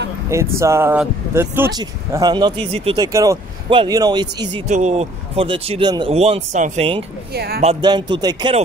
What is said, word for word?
It's uh, the tucci, uh, not easy to take care of. Well, you know, it's easy to for the children want something, yeah. but then to take care of